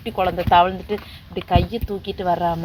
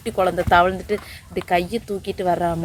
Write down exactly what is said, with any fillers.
குட்டி குழந்தை தவழ்ந்துட்டு இப்படி கையை தூக்கிட்டு வர்ற